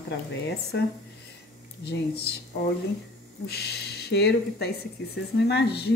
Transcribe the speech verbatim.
Travessa. Gente, olhem o cheiro que tá isso aqui. Vocês não imaginam